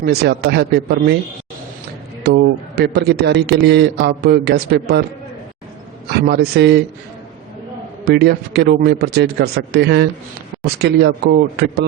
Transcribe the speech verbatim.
में से आता है पेपर में। तो पेपर की तैयारी के लिए आप गैस पेपर हमारे से पीडीएफ के रूप में परचेज कर सकते हैं। उसके लिए आपको ट्रिपल